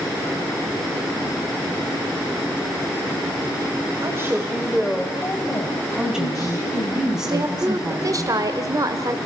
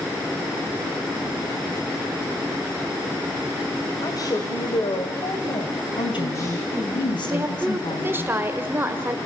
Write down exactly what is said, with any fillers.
The blue fish guy is not a